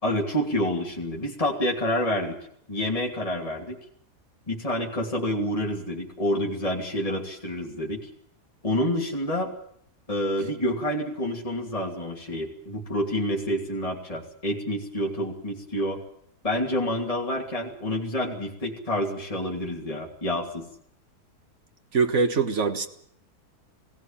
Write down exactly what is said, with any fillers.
Aga çok iyi oldu şimdi. Biz tatlıya karar verdik. Yemeğe karar verdik. Bir tane kasabaya uğrarız dedik. Orada güzel bir şeyler atıştırırız dedik. Onun dışında e, bir Gökay'la bir konuşmamız lazım ama şeyi. Bu protein meselesini ne yapacağız? Et mi istiyor, tavuk mu istiyor? Bence mangal varken ona güzel bir biftek tarzı bir şey alabiliriz ya. Yağsız. Gökay'a çok güzel bir